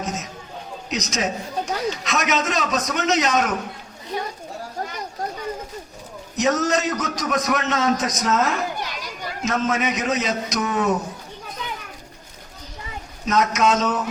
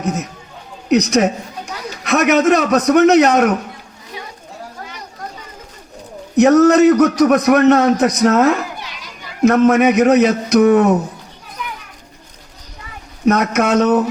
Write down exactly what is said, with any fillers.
ಇಷ್ಟೇ. ಹಾಗಾದ್ರೆ ಆ ಬಸವಣ್ಣ ಯಾರು? ಎಲ್ಲರಿಗೂ ಗೊತ್ತು ಬಸವಣ್ಣ ಅಂದ ತಕ್ಷಣ ನಮ್ಮ ಮನೆಯಾಗಿರೋ ಎತ್ತು, ನಾಲ್ಕು ಕಾಲು,